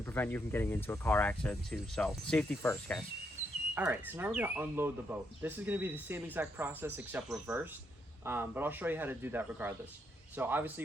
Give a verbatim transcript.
prevent you from getting into a car accident too. So safety first, guys. All right, so now we're gonna unload the boat. This is gonna be the same exact process except reversed, um, but I'll show you how to do that regardless. So obviously